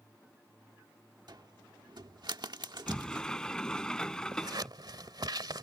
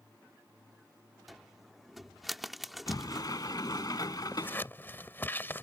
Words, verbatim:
(no speech)